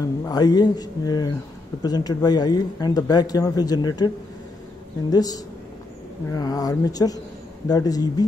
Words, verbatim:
I A uh, represented by I A, and the back E M F is generated in this uh, armature, that is E B.